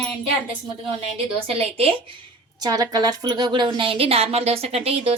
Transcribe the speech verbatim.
అంటే అంత స్మూత్గా ఉన్నాయండి దోశలు అయితే. చాలా కలర్ఫుల్గా కూడా ఉన్నాయండి. నార్మల్ దోశ కంటే ఈ దోశ